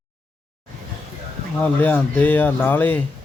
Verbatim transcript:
ਆ ਲਿਆਂਦੇ ਆ ਲਾਲੇ